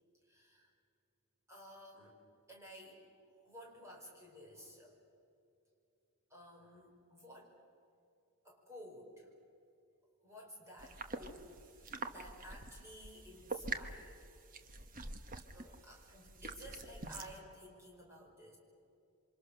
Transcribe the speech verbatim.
Um, and I want to ask you this. Um, what a quote, what's that quote that actually inspired you? You know, uh, it's just like I am thinking about this.